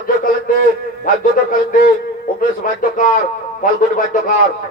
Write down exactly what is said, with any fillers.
ভাগ্যত কালিন্দে উমেশ বাদ্যকার ফাল্গুনী বাদ্যকার